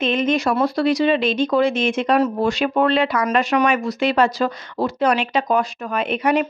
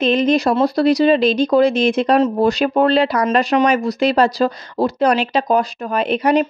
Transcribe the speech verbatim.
তেল দিয়ে সমস্ত কিছুটা রেডি করে দিয়েছে, কারণ বসে পড়লে ঠান্ডার সময় বুঝতেই পারছো উঠতে অনেকটা কষ্ট হয়। এখানে